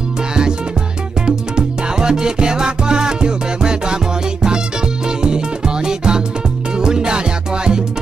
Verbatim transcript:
Now what you care about you be when do Monica, Monica, you unda ya kwai.